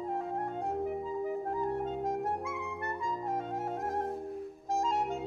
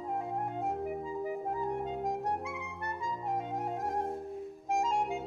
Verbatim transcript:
(no speech)